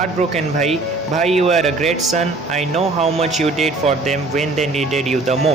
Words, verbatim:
Heartbroken, bhai. Bhai, you are a great son. I know how much you did for them when they needed you the most.